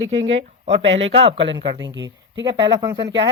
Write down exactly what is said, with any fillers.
लिखेंगे और पहले का अवकलन कर देंगे। ठीक है, पहला फंक्शन क्या है,